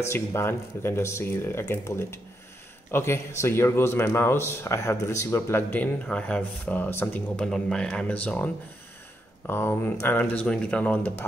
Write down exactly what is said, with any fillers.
plastic band. You can just see I can pull it. Okay, so here goes my mouse. I have the receiver plugged in. I have uh, something open on my Amazon, um, and I'm just going to turn on the power.